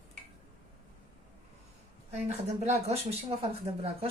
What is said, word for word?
هاني نخدم بلاكوش ماشي موافقه نخدم بلاكوش